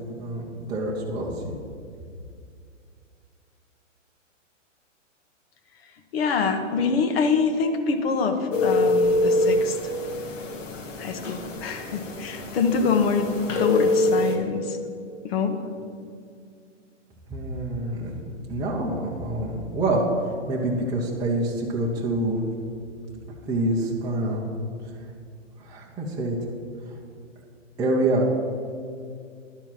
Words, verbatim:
um, there as well. So Yeah, really, I think people of um, the sixth high school tend to go more towards science. No? mm, no, um, well, maybe because I used to go to this, uh, how can I say it, area